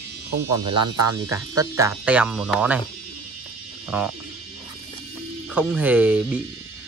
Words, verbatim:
Không còn phải lan tan gì cả. Tất cả tem của nó này. Đó. Không hề bị